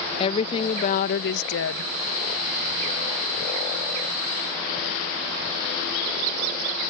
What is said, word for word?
Everything about it is dead.